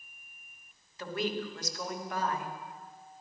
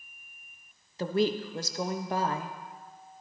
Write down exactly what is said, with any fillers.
The week was going by.